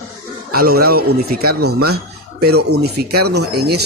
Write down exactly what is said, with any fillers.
ha logrado unificarnos más, pero unificarnos en ese